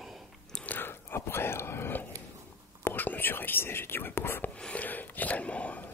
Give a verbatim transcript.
Après, euh, bon, je me suis révisé, j'ai dit ouais bouf. Finalement,